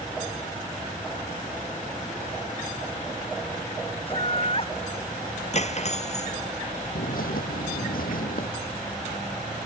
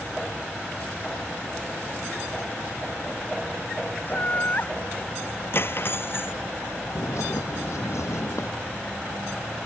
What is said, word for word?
(no speech)